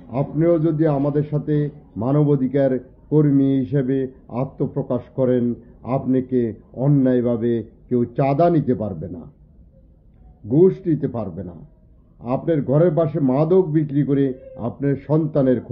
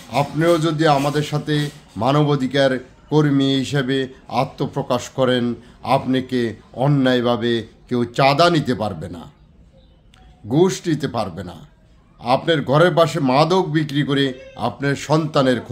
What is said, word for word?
আপনিও যদি আমাদের সাথে মানবাধিকার কর্মী হিসেবে আত্মপ্রকাশ করেন, আপনাকে অন্যায়ভাবে কেউ চাঁদা নিতে পারবে না, ঘুষ নিতে পারবে না। আপনার ঘরের পাশে মাদক বিক্রি করে আপনার সন্তানের